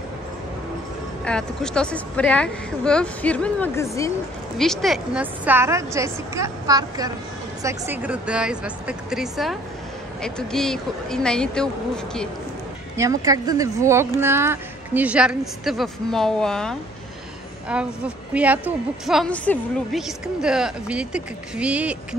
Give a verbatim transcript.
Току-що се спрях в фирмен магазин. Вижте, на Сара Джесика Паркър от Секси града, известната актриса. Ето ги и нейните обувки. Няма как да не влогна книжарницата в мола, в която буквално се влюбих. Искам да видите какви